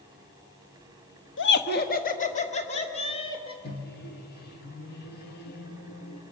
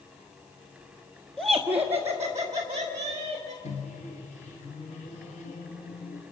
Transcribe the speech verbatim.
(no speech)